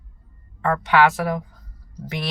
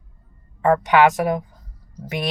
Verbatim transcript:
are positive beings.